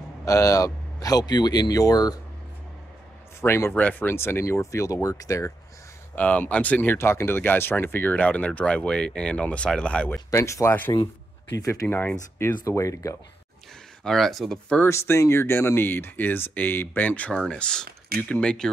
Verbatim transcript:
uh, help you in your frame of reference and in your field of work there. Um, I'm sitting here talking to the guys trying to figure it out in their driveway and on the side of the highway. Bench flashing P fifty-nines is the way to go. All right, so the first thing you're gonna need is a bench harness. You can make your